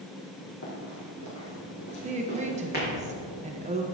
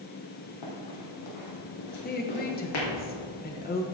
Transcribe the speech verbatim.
They agreed to this and opened